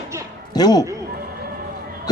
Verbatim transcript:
대우